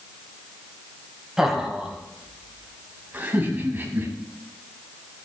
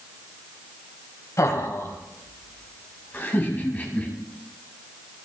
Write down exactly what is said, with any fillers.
Ha ha.